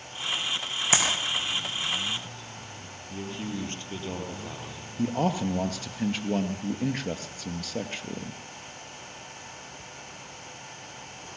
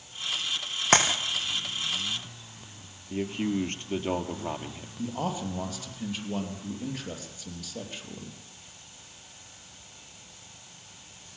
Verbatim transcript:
He accused the dog of robbing him. He often wants to pinch one who interests him sexually.